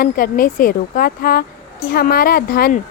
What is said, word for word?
करने से रोका था कि हमारा धन